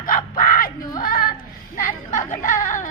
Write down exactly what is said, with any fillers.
ನನ್ನ ಮಗಳ